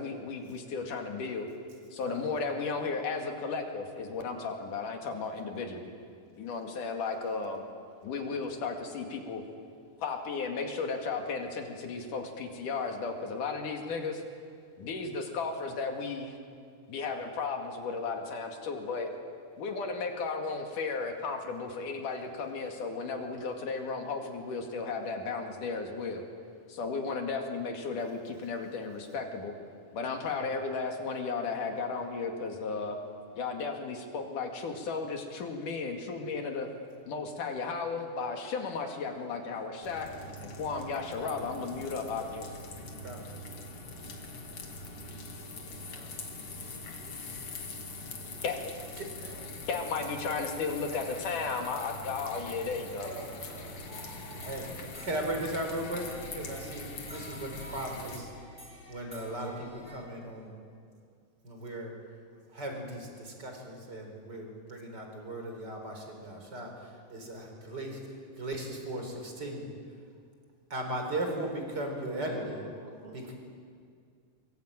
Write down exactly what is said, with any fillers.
we, we, we still trying to build. So the more that we on here as a collective is what I'm talking about. I ain't talking about individually. You know what I'm saying? Like, uh, we will start to see people pop in. Make sure that y'all paying attention to these folks' P T Rs though, because a lot of these niggas, these the scoffers that we be having problems with a lot of times too. But we want to make our room fair and comfortable for anybody to come in. So whenever we go to their room, hopefully we'll still have that balance there as well. So we want to definitely make sure that we're keeping everything respectable. But I'm proud of every last one of y'all that had got on here, because uh, y'all definitely spoke like true soldiers, true men, true men of the Most High Yahweh, by Shema Mashiach Malak Yahweh Shai, and Kwam Yasharala. I'm going to mute up out here. Cat, Cat might be trying to still look at the time. I, I, oh, yeah, there you go. Hey, can I bring this out real quick? Because I see this is what the problem is when a lot of people come in on, when we're having these discussions and we're bringing out the word of Yahweh Shem Yahshua. Is uh, Galatians four sixteen. Am I therefore become your enemy?